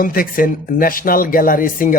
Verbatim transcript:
দেখছেন national gallery Singapore.